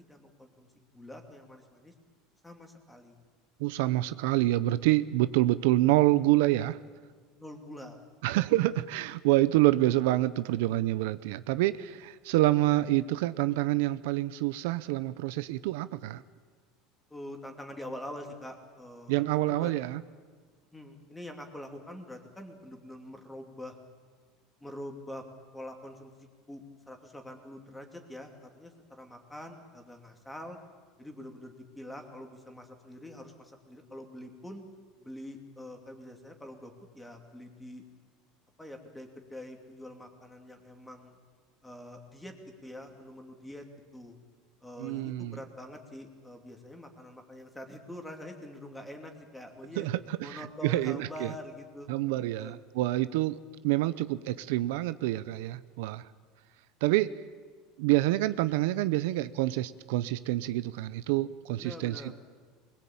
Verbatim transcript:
tidak mengkonsumsi gula atau yang manis-manis sama sekali. Oh, sama sekali ya, berarti betul-betul nol gula ya? Nol gula. Wah, itu luar biasa banget tuh perjuangannya berarti ya. Tapi selama itu Kak, tantangan yang paling susah selama proses itu apa Kak? Eee, tantangan di awal-awal sih Kak, eee, Yang awal-awal berarti ya? hmm, ini yang aku lakukan berarti kan bener-bener merubah merubah pola konsumsiku seratus delapan puluh derajat ya, artinya secara makan agak ngasal, jadi bener-bener dipilah kalau bisa masak sendiri harus masak sendiri, kalau beli pun beli, eee, kayak biasanya kalau GoFood ya beli di apa ya, kedai-kedai penjual makanan yang emang, eee, diet gitu ya, menu-menu diet gitu. Eee, itu Mmm. berat banget sih, eee, biasanya makanan-makanan yang saat itu rasanya cenderung nggak enak sih Kak, pokoknya monoton, Gak enak ya? hambar gitu, Hambar ya? heeh. Wah, itu memang cukup ekstrim banget tuh ya Kak ya? Wah, tapi biasanya kan tantangannya kan biasanya kayak konses konsistensi gitu kan, itu Bener konsistensi bener.